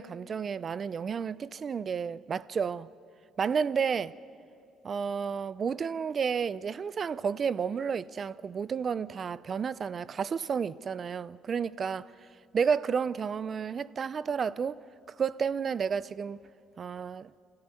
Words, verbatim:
감정에 많은 영향을 끼치는 게 맞죠. 맞는데 어, 모든 게 이제 항상 거기에 머물러 있지 않고 모든 건 다 변하잖아요. 가소성이 있잖아요. 그러니까 내가 그런 경험을 했다 하더라도 그것 때문에 내가 지금 아,